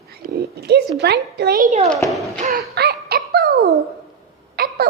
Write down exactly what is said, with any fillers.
It is one Play-Doh. An apple. Apple.